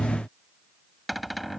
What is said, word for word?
(no speech)